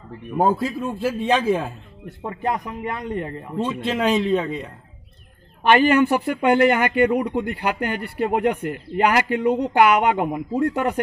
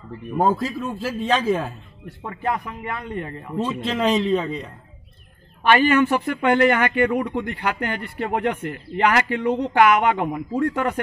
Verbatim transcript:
मौखिक रूप से दिया गया है। इस पर क्या संज्ञान लिया गया? कुछ नहीं लिया गया। आइए हम सबसे पहले यहाँ के रोड को दिखाते हैं, जिसके वजह से यहाँ के लोगों का आवागमन पूरी तरह से